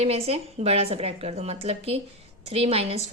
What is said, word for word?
में से बड़ा सब्ट्रैक्ट कर दो, मतलब कि थ्री माइनस